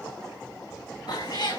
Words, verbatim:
(no speech)